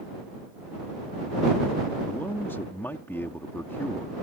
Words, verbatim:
Loans it might be able to procure